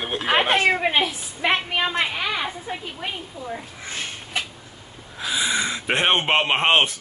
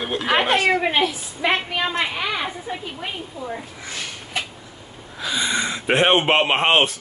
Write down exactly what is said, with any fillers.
What, you I thought nice? you were going to smack me on my ass. That's what I keep waiting for. The hell about my house.